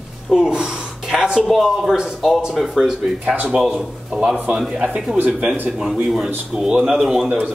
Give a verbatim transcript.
Oof. Castle Ball versus Ultimate Frisbee. Castle Ball is a lot of fun. I think it was invented when we were in school. Another one that was